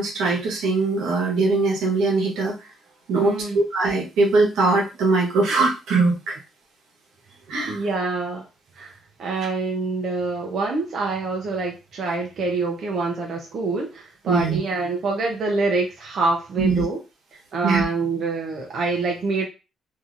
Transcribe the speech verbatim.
Tried to sing uh, during assembly and hit a note Mm, too high. People thought the microphone broke. yeah. And uh, once I also like tried karaoke once at a school Mm. party and forget the lyrics halfway Mm. though. Yeah. And uh, I like made